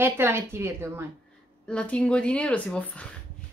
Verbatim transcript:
E te la metti verde ormai. La tingo di nero si può fare.